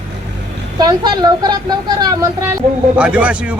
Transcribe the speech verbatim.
त्यांचा लवकरात लवकर मंत्रालय आदिवासी